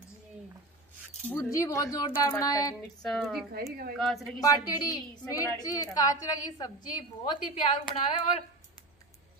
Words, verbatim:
भुजी बहुत जोरदार बनाया है, पाटड़ी मिर्ची काचरा की सब्जी बहुत ही प्यार बनाया है। और